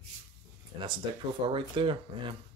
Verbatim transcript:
And that's the deck profile right there, man.